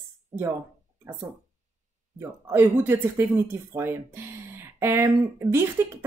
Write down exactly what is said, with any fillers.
ja, also ja, euer Haut wird sich definitiv freuen. Ähm, wichtig,